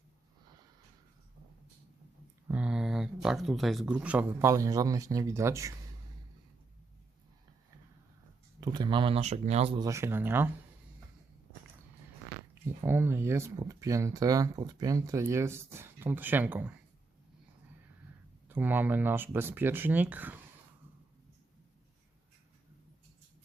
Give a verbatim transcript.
Tak, tutaj z grubsza wypaleń żadnych nie widać. Tutaj mamy nasze gniazdo zasilania. I one jest podpięte. Podpięte jest tą tasiemką. Tu mamy nasz bezpiecznik.